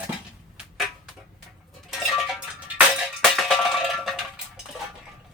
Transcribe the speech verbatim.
(no speech)